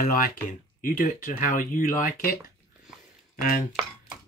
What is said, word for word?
liking. You do it to how you like it, and